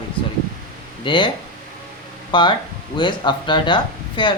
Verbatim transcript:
sorry, they part ways after the fair.